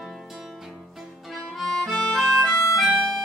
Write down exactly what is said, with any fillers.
(no speech)